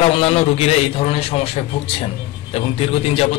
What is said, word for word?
অন্যান্য রোগীরা এই ধরনের সমস্যায় ভুগছেন এবং দীর্ঘদিন যাবত